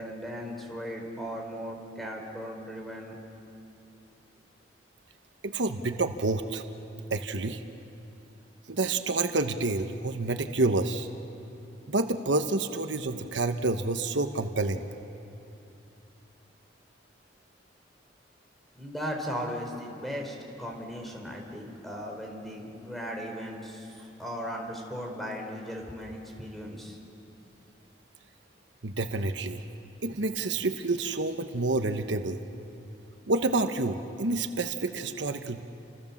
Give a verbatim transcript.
dense rate or more character driven? It was bit of both, actually. The historical detail was meticulous, but the personal stories of the characters were so compelling. That's always the best combination, I think, uh, when the grad events are underscored by individual human experience. Definitely. It makes history feel so much more relatable. What about you? Any specific historical